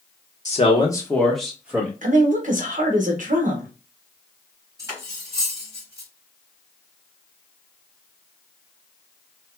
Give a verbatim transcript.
Selwyn's force from... And they look as hard as a drum.